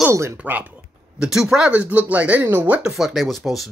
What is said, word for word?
full improper. The two privates looked like they didn't know what the fuck they were supposed to do.